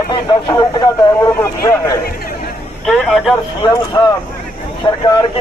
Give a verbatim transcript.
दस मिनट का टाइम उनको दिया है कि अगर सीएम साहब सरकार की